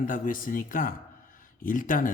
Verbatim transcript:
한다고 했으니까 일단은